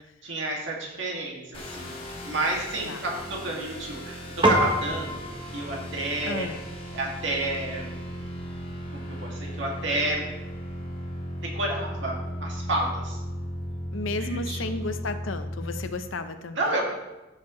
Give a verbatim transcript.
tinha essa diferença. Mas sim, tava tocando YouTube, tocava tanto que eu até, até, como eu posso dizer, que eu até decorava as falas. Mesmo sem gostar tanto, você gostava também? Não, eu